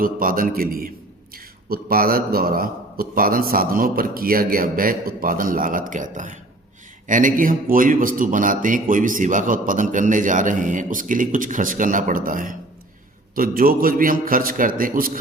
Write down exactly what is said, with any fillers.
उत्पादन के लिए उत्पादक द्वारा उत्पादन साधनों पर किया गया व्यय उत्पादन लागत कहता है। यानी कि हम कोई भी वस्तु बनाते हैं, कोई भी सेवा का उत्पादन करने जा रहे हैं, उसके लिए कुछ खर्च करना पड़ता है। तो जो कुछ भी हम खर्च करते हैं उस